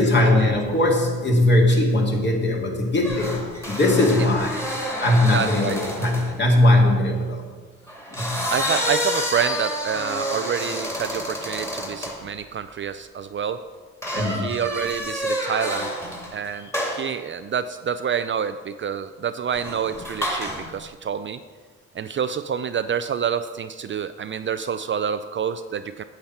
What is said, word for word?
Thailand, of course, is very cheap once you get there, but to get there, this is why I've not enjoyed Thailand. That's why I haven't been able to go. I have, I have a friend that uh, already had the opportunity to visit many countries as well, and he already visited Thailand, and he that's that's why I know it, because that's why I know it's really cheap, because he told me, and he also told me that there's a lot of things to do. I mean, there's also a lot of coast that you can